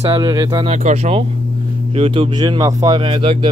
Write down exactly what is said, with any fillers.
Ça a l'air étant dans le cochon. J'ai été obligé de me refaire un dock de